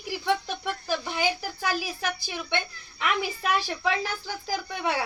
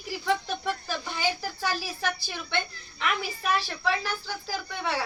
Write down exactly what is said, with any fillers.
फक्त फक्त बाहेर तर चालली सातशे रुपये, आम्ही सहाशे पन्नास लाच करतोय बघा.